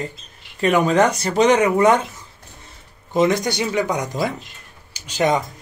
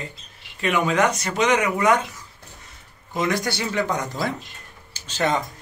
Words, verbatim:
que la humedad se puede regular con este simple aparato, ¿eh? O sea,